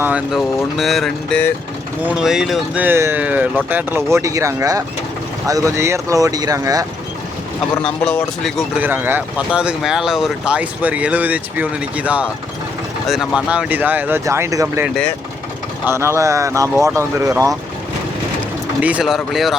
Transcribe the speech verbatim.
இந்த ஒன்று ரெண்டு மூணு வெயில் வந்து லொட்டேட்டரில் ஓட்டிக்கிறாங்க. அது கொஞ்சம் ஈரத்தில் ஓட்டிக்கிறாங்க. அப்புறம் நம்மளை ஓட சொல்லி கூப்பிட்ருக்குறாங்க. பத்தாவதுக்கு மேலே ஒரு டாய்ஸ் பர் எழுபது ஹெச்பி ஒன்று நிற்கிதா, அது நம்ம அண்ணா வண்டி தான், ஏதோ ஜாயிண்ட் கம்ப்ளைண்ட்டு, அதனால் நாம் ஓட்ட வந்துருக்கிறோம். டீசல் வரக்குள்ளேயே ஒரு